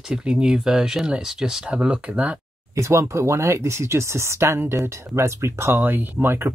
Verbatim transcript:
relatively new version. Let's just have a look at that. It's one point one eight. This is just a standard Raspberry Pi micro